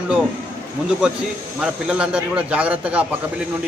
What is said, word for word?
ముందుకొచ్చి మన పిల్లలందరినీ కూడా జాగ్రత్తగా పక్క బిల్డింగ్ నుండి